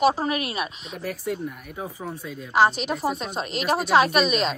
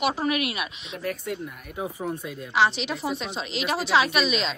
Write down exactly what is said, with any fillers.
কটনের ইনার। এটা back side না, এটাও ফ্রন্ট সাইডে আছে। আচ্ছা এটা ফ্রন্ট সাইড, সরি এটা হচ্ছে আরেকটা লেয়ার।